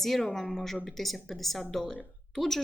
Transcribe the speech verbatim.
Zero вам може обійтися в п'ятдесят доларів. Тут же